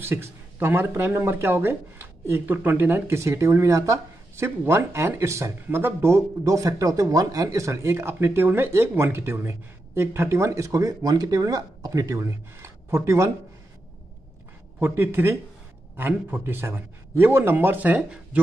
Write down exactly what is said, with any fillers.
Six. तो हमारे prime number क्या हो गए, एक तो ट्वेंटी नाइन किसी के टेबल में नहीं आता, सिर्फ वन एंड इटसेल्फ, मतलब दो दो फैक्टर होते हैं वन एंड इटसेल्फ, एक अपने टेबल में एक वन के टेबल में, एक थर्टी वन इसको भी वन के टेबल में अपने टेबल में, forty one, forty three and forty seven, ये वो नंबर्स हैं जो